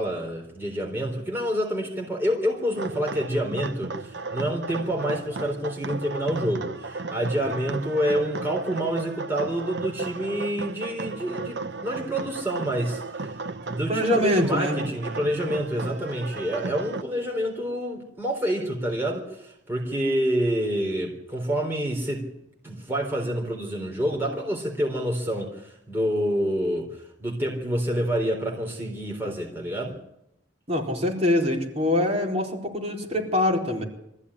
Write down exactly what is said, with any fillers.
de adiamento, que não é exatamente o tempo... Eu, eu costumo falar que adiamento não é um tempo a mais para os caras conseguirem terminar o jogo. Adiamento é um cálculo mal executado do, do time de, de, de... Não de produção, mas... Do planejamento, de marketing, né? De planejamento, exatamente. É, é um planejamento mal feito, tá ligado? Porque conforme você vai fazendo, produzindo o jogo, dá pra você ter uma noção do, do tempo que você levaria pra conseguir fazer, tá ligado? Não, com certeza. E tipo, é, mostra um pouco do despreparo também.